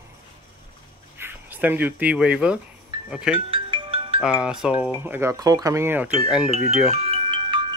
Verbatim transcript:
stamp duty waiver. Okay, uh, so I got a call coming in to end the video.